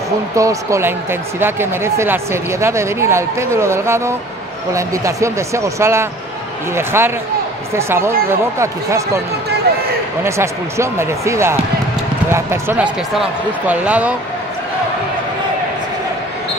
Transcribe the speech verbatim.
juntos con la intensidad que merece, la seriedad de venir al Pedro Delgado con la invitación de Sego Sala y dejar este sabor de boca quizás con, con esa expulsión merecida de las personas que estaban justo al lado.